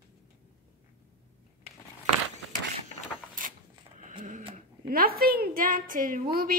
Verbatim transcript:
Nothing daunted, Ruby